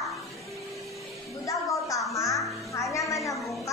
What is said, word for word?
Buddha Gautama hanya menemukan